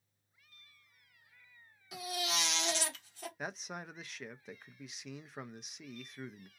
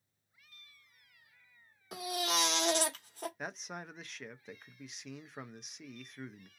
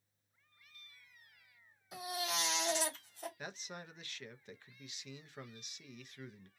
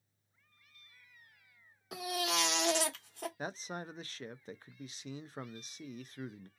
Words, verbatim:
That side of the ship that could be seen from the sea through the